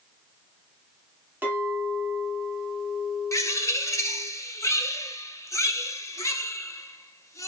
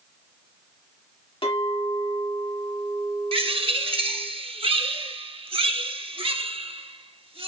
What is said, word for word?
(no speech)